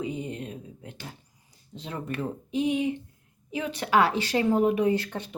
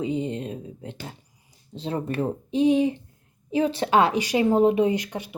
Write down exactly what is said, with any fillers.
і це, зроблю. І, і оце, а, і ще й молодої ж картоплі.